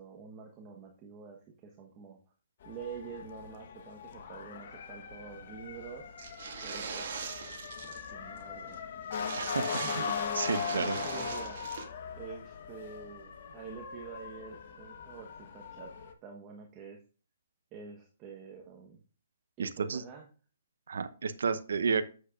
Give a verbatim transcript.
un marco normativo, así que son como leyes, normas que tengo que sacar de no sé cuántos libros. Sí, claro. Este, ahí le pido ahí el, un favorcito a Chat, tan bueno que es. Este, um, y pues, estás, ajá. Ajá, estás, eh,